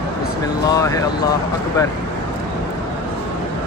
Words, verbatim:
बिस्मिल्लाह अल्लाह Akbar.